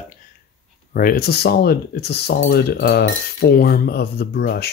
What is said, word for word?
right? It's a solid, it's a solid uh, form of the brush.